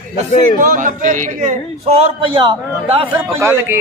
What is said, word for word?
अस्सी बहुत नब्बे रुपये सौ रुपया दस रुपये।